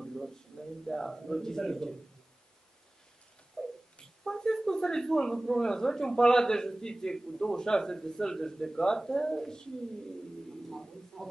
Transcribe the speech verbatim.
Francescu să rezolvă problema, să face un palat de justiție cu douăzeci și șase de săli de judecată și